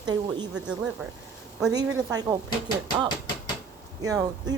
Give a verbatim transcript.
they will even deliver. But even if I go pick it up, you know,